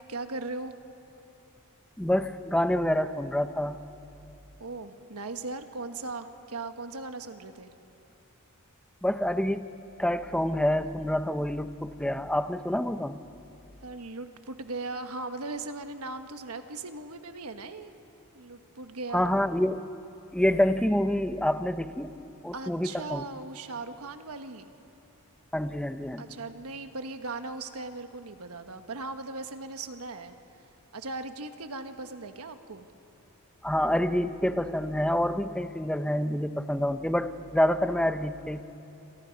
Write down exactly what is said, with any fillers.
क्या कर रहे हो? बस गाने वगैरह सुन रहा था। ओह नाइस यार, कौन सा क्या कौन सा गाना सुन रहे थे? बस अरिजीत का एक सॉन्ग है, सुन रहा था, वही लुट पुट गया। आपने सुना वो सॉन्ग? अ, लुट पुट गया, हाँ मतलब ऐसे मैंने नाम तो सुना है, किसी मूवी में भी है ना ये? लुट पुट गया। हाँ हाँ, ये ये डंकी मूवी आपने देखी? उस मूवी का अच्छा, सॉन्ग। वो शाहरुख खान वाली। हाँ जी, हाँ जी, हाँ जी। अच्छा नहीं, पर ये गाना उसका है मेरे को नहीं पता था, पर हाँ मतलब ऐसे मैंने सुना है। अच्छा, अरिजीत के गाने पसंद है क्या आपको? हाँ, अरिजीत के पसंद हैं, और भी कई सिंगर हैं मुझे पसंद है उनके, बट ज्यादातर मैं अरिजीत के